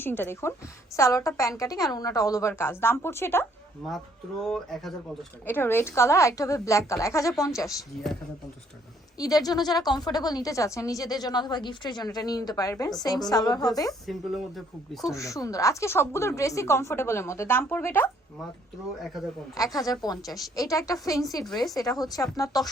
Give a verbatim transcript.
ফিনিশিংটা দেখুন, সালোয়ারটা প্যান কাটিং আর ওনাটা অল ওভার কাজ। দাম পড়ছে এটা মাত্র এক হাজার পঞ্চাশ টাকা। এটা রেড কালার, একটা হবে ব্ল্যাক কালার, এক হাজার পঞ্চাশ। জি এক হাজার পঞ্চাশ টাকা। ঈদের জন্য যারা কমফোর্টেবল নিতে চাচ্ছেন, নিজেদের জন্য অথবা গিফটের জন্য এটা নিয়ে নিতে পারবেন। সেম সালোয়ার হবে, সিম্পলের মধ্যে খুব খুব সুন্দর। আজকে সবগুলো ড্রেসই কমফোর্টেবলের মধ্যে। দাম পড়বে এটা মাত্র এক হাজার পঞ্চাশ। এক হাজার পঞ্চাশ। এটা একটা ফ্যান্সি ড্রেস, এটা হচ্ছে আপনার